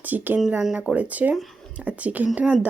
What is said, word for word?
chicken রান্না করেছে আর চিকেনটা না